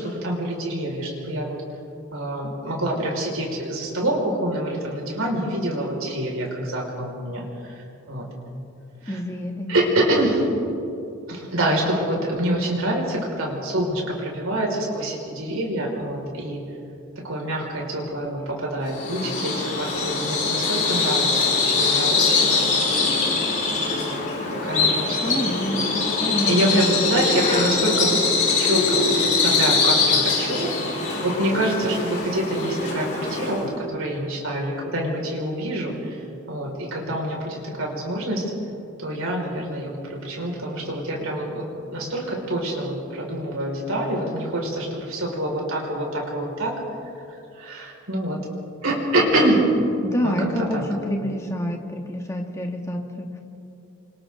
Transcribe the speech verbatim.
Чтобы там были деревья, чтобы я вот, а, могла прям сидеть за столом кухонным или там на диване и видела вот деревья, как за окном у меня. Вот. Зелень. Да, и чтобы вот мне очень нравится, когда вот солнышко пробивается сквозь эти деревья, вот, и такое мягкое, теплое вот попадает в лучики эти в квартиру. Мне это настолько нравится вообще, меня очень такая эмоция. Мгм. И я прям, Мгм. знаете, я прям настолько четко представляю, как я хочу. Вот мне кажется, что вот где-то есть такая квартира, вот, в которой я мечтаю, или когда-нибудь ее увижу, вот, и когда у меня будет такая возможность, то я, наверное, ее куплю. Почему? Потому что вот я прям вот настолько точно вот продумываю детали, вот мне хочется, чтобы все было вот так и вот так и вот так. Ну вот. Вот Да, это как-то очень так. приближает, приближает реализацию.